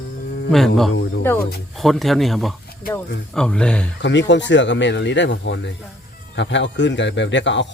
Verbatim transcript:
แม่นบ่โดนคนแถวนี้ครับบ่โดนเอาแล้วเขามีความเชื่อกับแม่นอลีได้บางคนเลยถ้าแพ้เอาคืนก็แบบเดียวก็เอา